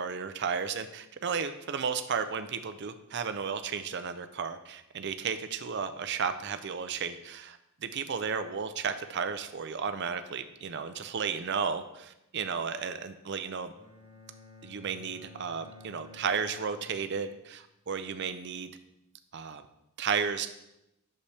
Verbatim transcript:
or your tires. And generally, for the most part, when people do have an oil change done on their car and they take it to a, a shop to have the oil change, the people there will check the tires for you automatically, you know, and just to let you know, you know, and, and let you know you may need, uh, you know, tires rotated, or you may need uh, tires.